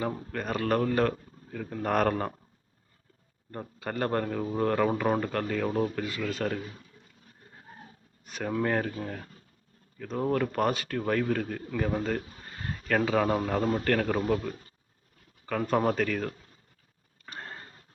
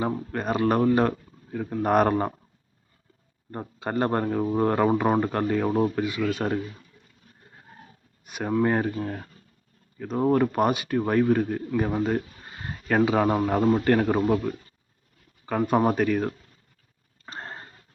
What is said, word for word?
வேறு லெவலில் இருக்குது இந்த ஆறெல்லாம். இந்த கல்லை பாருங்கள், இவ்வளோ ரவுண்ட் ரவுண்டு கல் எவ்வளோ பெருசு பெருசாக இருக்குது. செம்மையாக இருக்குங்க. ஏதோ ஒரு பாசிட்டிவ் வைப் இருக்குது இங்கே வந்து என்ட்ரு ஆனவங்க. அது மட்டும் எனக்கு ரொம்ப கன்ஃபார்மாக தெரியுது.